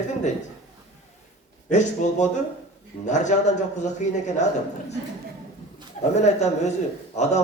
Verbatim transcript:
Kim deydi? Hiç bulmadı. Narcadan çok kıza kıyın eken adam. Ben aytam özü adam